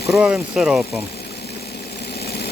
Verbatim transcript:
Кровим сиропом.